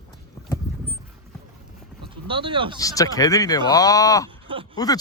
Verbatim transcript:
존나 느려. 진짜 개 느리네. 와. 어때